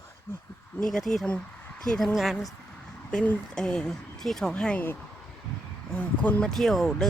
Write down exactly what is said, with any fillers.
นี่ก็ที่ทำที่ทำงานเป็นเอ่อที่เขาให้คนมาเที่ยวเดิน